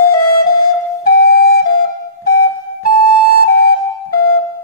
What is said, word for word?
(no speech)